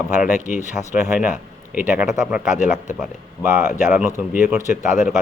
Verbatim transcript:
ভাড়াটা কি সাশ্রয় হয় না? এই টাকাটা তো আপনার কাজে লাগতে পারে, বা যারা নতুন বিয়ে করছে তাদের